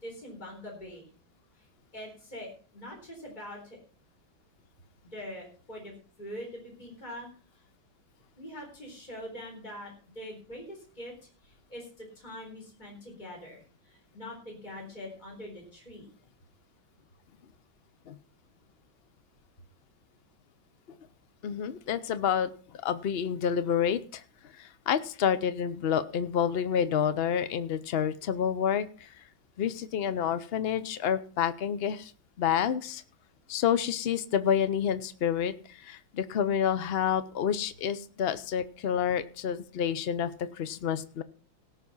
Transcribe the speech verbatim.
this simbang gabi. It's uh, not just about the for the food, the bibingka. We have to show them that the greatest gift is the time we spend together, not the gadget under the tree. Mhm. It's about uh, being deliberate. I started invo- involving my daughter in the charitable work, visiting an orphanage or packing gift bags. So she sees the Bayanihan spirit, the communal help, which is the secular translation of the Christmas.